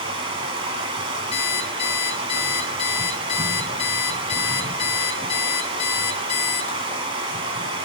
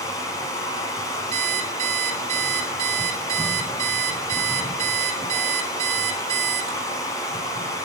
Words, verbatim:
(no speech)